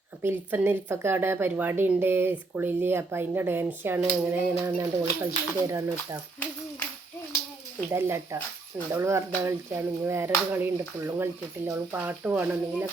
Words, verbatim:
അപ്പോൾ ഇൽഫന്ന് ഇൽഫൊക്കെ അവിടെ പരിപാടി ഉണ്ട് സ്കൂളിൽ. അപ്പോൾ അതിൻ്റെ ഡാൻസാണ് അങ്ങനെ അങ്ങനെ വന്നാണ്ട് ഓള് കളിച്ച് തരാന്ന് കേട്ടോ. ഇതല്ല കേട്ടോ, എൻ്റെ ഓള് വെറുതെ കളിച്ചാണ്. ഇനി വേറൊരു കളിയുണ്ട്, ഫുള്ളും കളിച്ചിട്ടില്ല. ഓള് പാട്ട് വേണം, എന്തെങ്കിലും